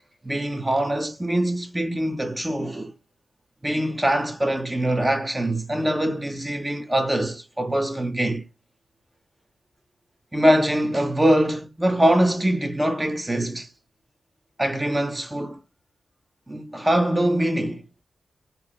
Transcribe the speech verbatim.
Being honest means speaking the truth, being transparent in your actions, and never deceiving others for personal gain. Imagine a world where honesty did not exist. Agreements would have no meaning.